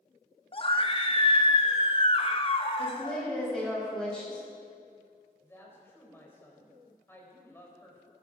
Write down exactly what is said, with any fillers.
As related as they are fallacious.